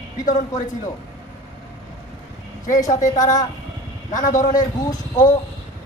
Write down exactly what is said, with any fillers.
বিতরণ করেছিল। সেই সাথে তারা নানা ধরনের ঘুষ ও